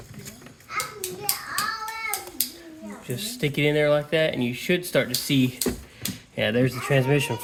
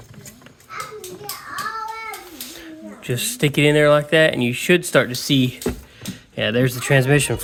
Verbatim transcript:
Just stick it in there like that, and you should start to see, yeah, there's the transmission